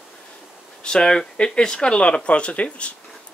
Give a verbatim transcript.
So it, it's got a lot of positives.